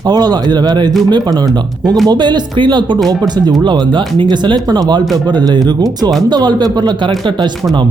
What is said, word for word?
அவ்வளோதான், இதில் வேறு எதுவுமே பண்ண வேண்டாம். உங்கள் மொபைலில் ஸ்க்ரீன் லாக் போட்டு ஓப்பன் செஞ்சு உள்ளே வந்தால் நீங்கள் செலக்ட் பண்ண வால்பேப்பர் இதில் இருக்கும். ஸோ அந்த வால்பேப்பரில் கரெக்டாக டச் பண்ணாமல்